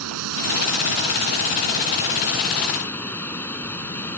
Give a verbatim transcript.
(no speech)